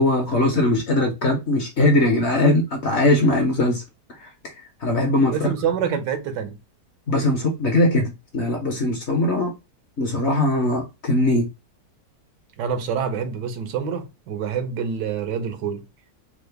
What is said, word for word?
هو خلاص انا مش قادر أتك... مش قادر يا جدعان اتعايش مع المسلسل. انا بحب اما باسم اتفرج. سمرة كان في حتة تانية. باسم سمرة ده كده كده، لا لا باسم سمرة بصراحة تنين. انا بصراحة بحب باسم سمرة وبحب ال- رياض الخولي.